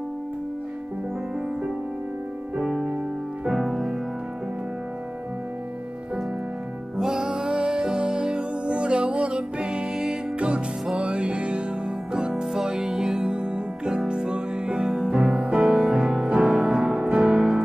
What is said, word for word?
Be good for you, good for you, good for you.